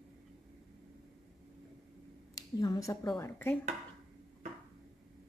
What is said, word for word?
Y vamos a probar, ¿ok?